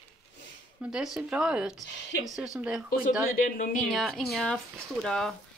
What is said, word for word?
Men det ser bra ut. Det ser ut som det skyddar. Och så blir det ändå inga, inga stora